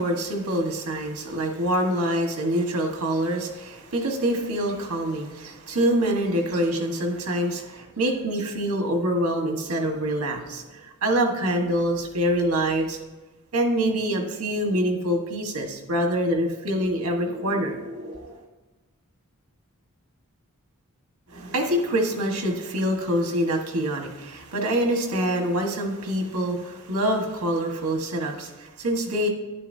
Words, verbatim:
For simple designs like warm lights and neutral colors because they feel calming. Too many decorations sometimes make me feel overwhelmed instead of relaxed. I love candles, fairy lights, and maybe a few meaningful pieces rather than filling every corner. I think Christmas should feel cozy, not chaotic. But I understand why some people love colorful setups since they